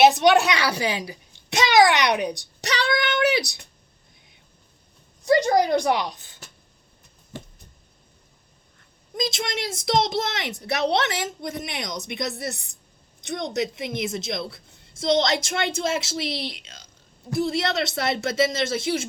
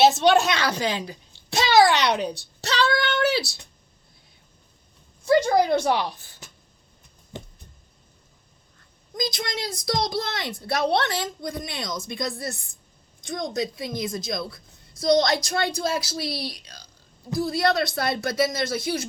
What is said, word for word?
Guess what happened? Power outage. Power outage. Refrigerator's off. Me trying to install blinds. I got one in with nails because this drill bit thingy is a joke. So I tried to actually uh, do the other side, but then there's a huge